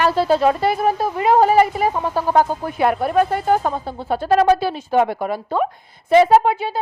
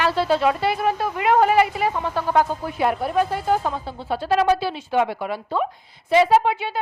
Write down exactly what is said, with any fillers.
सहित जड़ित होइकरंतु वीडियो भल लागिथिले समस्तक पाखकु शेयर करबा सहित समस्तक सचेतन निश्चित भाव करंतु शेष पर्यंत